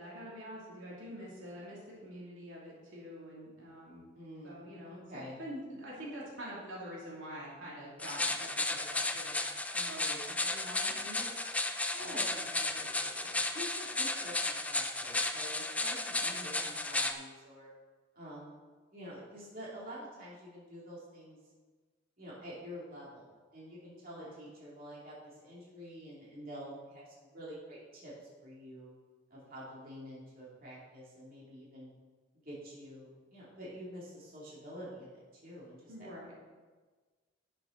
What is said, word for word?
I gotta be honest with you, I do miss it. I miss the community of it too, and, um, Mm, so, you know, it's it's okay. been I think that's kind of another reason why I kinda got in touch with it is mode, you know what I mean? Um, Sure. Here's some interesting factors. So, as far as like you mentioned hobbies or, um, you know, because a lot of times you can do those things, you know, at your level, and you can tell the teacher, "Well, I got this injury," and and they'll have some really great tips for you of how to lean into a practice and maybe even get you, you know, but you miss the sociability of it too, and just that. Right.